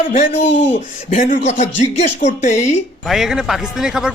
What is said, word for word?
venue ভেনুর কথা জিজ্ঞেস করতেই ভাই এখানে পাকিস্তানি খাবার